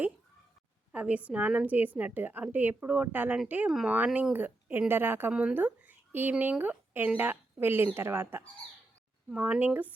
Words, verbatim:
అవి స్నానం చేసినట్టుగా. అంటే ఎప్పుడు కొట్టాలంటే మార్నింగ్ ఎండ రాకముందు, ఈవినింగ్ ఎండ వెళ్ళిన తర్వాత. మార్నింగ్